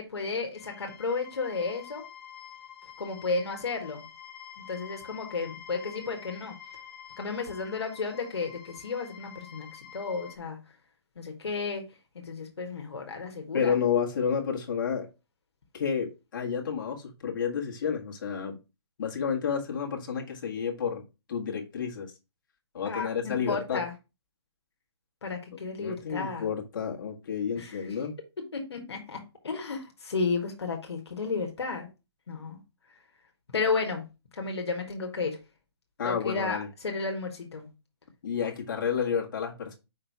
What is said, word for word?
puede sacar provecho de eso, como puede no hacerlo. Entonces es como que puede que sí, puede que no. En cambio me estás dando la opción de que, de que sí va a ser una persona exitosa, no sé qué, entonces pues mejor a la segura. Pero no va a ser una persona que haya tomado sus propias decisiones, o sea, básicamente va a ser una persona que se guíe por tus directrices, no va a tener Ah, esa no libertad. importa. ¿Para qué quieres No te libertad? importa, ok, entiendo. Sí, pues ¿para qué quiere libertad? No. Pero bueno, Camilo, ya me tengo que ir. Ah, Tengo que ir bueno, a vale. hacer el almuercito. Y a quitarle la libertad a las personas.